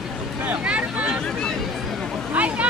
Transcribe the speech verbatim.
I got